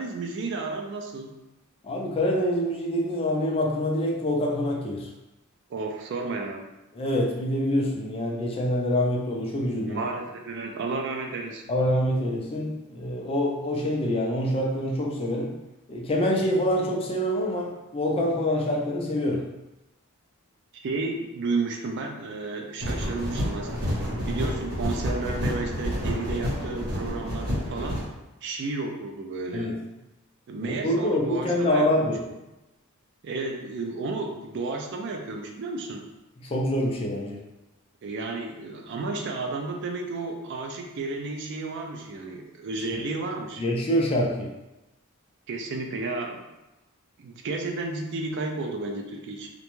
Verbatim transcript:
Karadeniz müziğiyle aran nasıl? Abi Karadeniz müziği dediğin zaman benim aklıma direkt Volkan Konak gelir. Of, sorma ya. Evet, bilebiliyorsun. Yani geçenlerde rahmetli oldu. Çok üzüldüm. Maalesef evet. Allah rahmet eylesin. Allah rahmet eylesin. Ee, o, o şeydir yani. Onun şarkılarını çok severim. E, Kemençeyi falan çok sevmem ama Volkan Konak şarkılarını seviyorum. Şeyi duymuştum ben, e, şaşırmıştım mesela. Biliyorsun konserlerde ve işte evde yaptığı programlarda falan şiir okurdu böyle. Evet. Meğerse Orada onu okurken de doğaçlama ağlarmış. yapıyormuş. E, e, onu doğaçlama yapıyormuş biliyor musun? Çok zor bir şey bence. E, yani ama işte adamda demek ki o aşık geleneği şeyi varmış yani. Özelliği varmış. Yaşıyor şarkıyı. Kesinlikle ya. Gerçekten ciddi bir kayıp oldu bence Türkiye için.